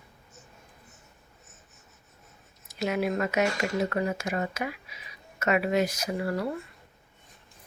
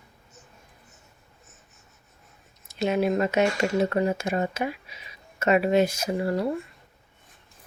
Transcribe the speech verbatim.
ఇలా నిమ్మకాయ పిండుకున్న తర్వాత కర్డ్ వేస్తున్నాను.